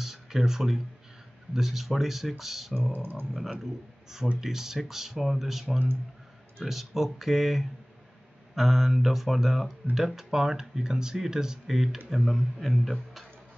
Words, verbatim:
carefully. This is forty-six, so I'm gonna do forty-six for this one. Press OK, and for the depth part, you can see it is eight millimeters in depth.